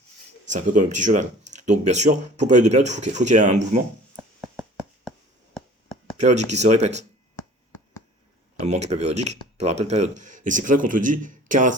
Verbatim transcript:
C'est un peu comme le petit cheval. Donc bien sûr, pour période de période, il faut qu'il faut qu'il y ait un mouvement périodique qui se répète. Un mouvement qui n'est pas périodique, il peut y avoir plein de périodes. Et c'est pour ça qu'on te dit karaté.